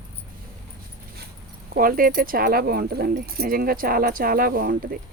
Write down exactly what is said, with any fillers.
Quality అయితే చాలా బాగుంటుందండి, నిజంగా చాలా చాలా బాగుంటుంది.